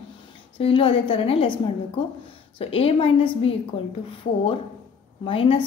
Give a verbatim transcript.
So ಇಲ್ಲೂ ಅದೇ ಥರನೇ ಲೆಸ್ ಮಾಡಬೇಕು. So A minus B equal to four minus